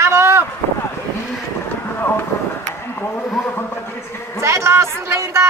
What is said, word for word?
Zeit lassen, Linda!